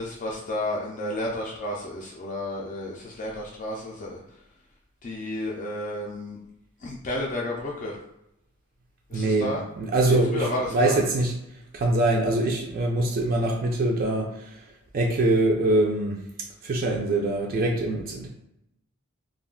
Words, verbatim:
Das, was da in der Lehrterstraße ist, oder äh, ist es Lehrterstraße, die ähm, Berleberger Brücke. Ist nee, da? Also ich weiß da? jetzt nicht, kann sein. Also ich äh, musste immer nach Mitte, da Ecke ähm, Fischerinsel, da direkt im